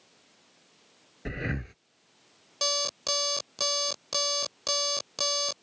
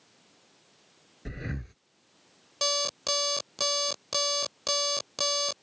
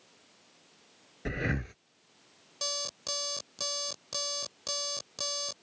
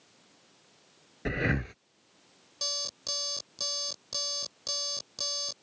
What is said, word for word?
(no speech)